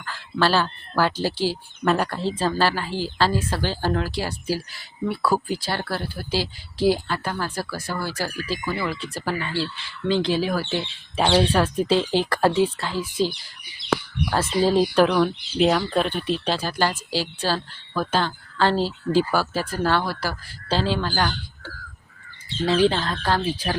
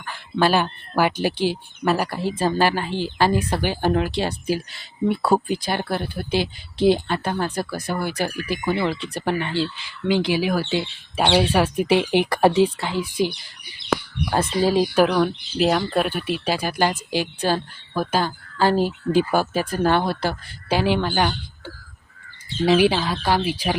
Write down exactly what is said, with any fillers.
मला वाटलं की मला काही जमणार नाही आणि सगळे अनोळखी असतील. मी खूप विचार करत होते की आता माझं कसं व्हायचं, इथे कोणी ओळखीचं पण नाही. मी गेले होते त्यावेळेस तिथे एक आधीच काहीशी असलेली तरुण व्यायाम करत होती. त्याच्यातलाच एक जण होता आणि दीपक त्याचं नाव होतं. त्याने मला नवीन आहात काम विचारलं.